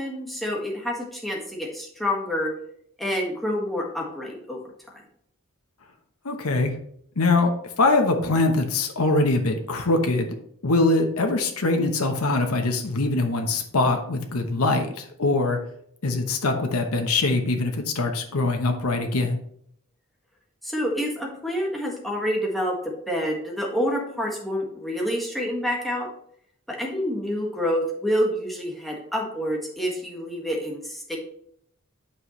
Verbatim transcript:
so it has a chance to get stronger and grow more upright over time. Okay. Now, if I have a plant that's already a bit crooked, will it ever straighten itself out if I just leave it in one spot with good light? Or is it stuck with that bent shape even if it starts growing upright again? So if a plant has already developed a bend, the older parts won't really straighten back out, but any new growth will usually head upwards if you leave it in stick